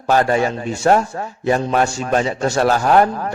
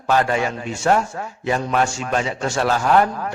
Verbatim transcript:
pada yang bisa, yang masih banyak kesalahan